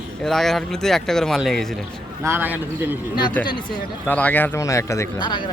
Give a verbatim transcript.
এর আগের হাটগুলোতে একটা করে মাল নিয়ে গেছিলেন? না, আগের হাটে দুইটা নিয়েছি। তার আগের হাটে মনে হয় একটা দেখলাম।